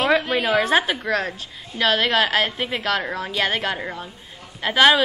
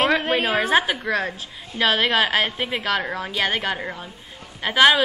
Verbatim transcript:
Or, wait, no, or is that The Grudge? No, they got. I think they got it wrong. Yeah, they got it wrong. I thought it was.